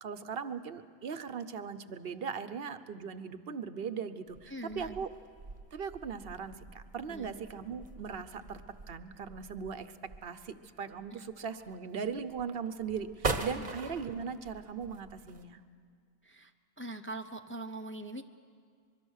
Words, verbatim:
Kalau sekarang mungkin, ya karena challenge berbeda akhirnya tujuan hidup pun berbeda gitu. Tapi aku Mhm. tapi aku penasaran sih Kak, pernah Iya. nggak sih kamu merasa tertekan karena sebuah ekspektasi supaya kamu tuh sukses mungkin dari lingkungan kamu sendiri, dan akhirnya gimana cara kamu mengatasinya? Nah, kalau ko kalau ngomongin ini